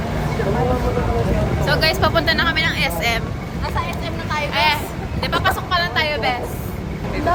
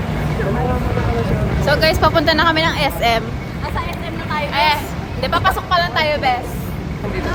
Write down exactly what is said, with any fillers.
So guys, papunta na kami ng S M. Nasa S M na tayo, bes. Eh, hindi, papasok pa lang tayo, bes.